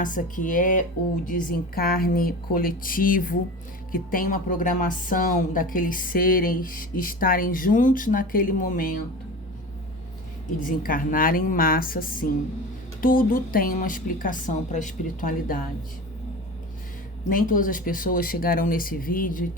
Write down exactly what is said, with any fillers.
que é o desencarne coletivo, que tem uma programação daqueles seres estarem juntos naquele momento e desencarnarem em massa, sim. Tudo tem uma explicação para a espiritualidade. Nem todas as pessoas chegaram nesse vídeo